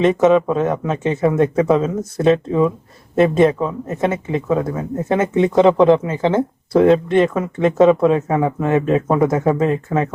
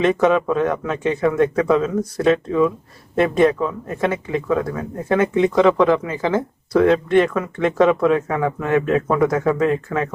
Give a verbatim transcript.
Click করার পরে আপনাকে এখানে দেখতে পাবেন সিলেক্ট ইউর এফডি অ্যাকাউন্ট, এখানে ক্লিক করে দিবেন। এখানে ক্লিক করার পরে আপনি এখানে তো এফডি অ্যাকাউন্ট ক্লিক করার পরে এখানে আপনার এফডি অ্যাকাউন্টটা দেখাবে। এখানে